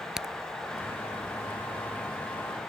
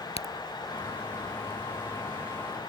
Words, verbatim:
(no speech)